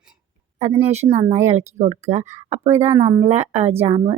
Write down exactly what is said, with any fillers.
അതിനുശേഷം നന്നായി ഇളക്കി കൊടുക്കുക. അപ്പോൾ ഇതാ നമ്മളെ ജാം